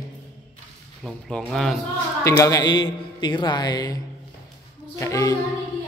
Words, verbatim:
Blong-blongan. Tinggal ngei tirai. Ngei